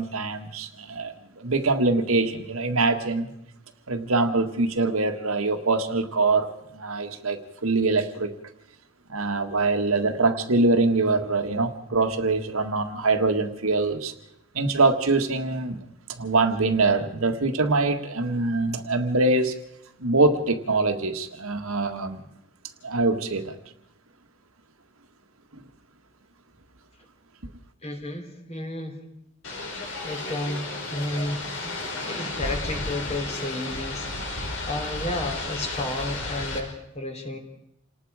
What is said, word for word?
sometimes uh, become limitation. You know, imagine, for example, future where uh, your personal car uh, is like fully electric, uh, while the trucks delivering your uh, you know groceries run on hydrogen fuels. Instead of choosing one winner, the future might um, embrace both technologies. Uh, I would say that. Mm-hmm. Mm, like um, mm, electric vehicles, E Vs, uh, yeah, are strong and rushing.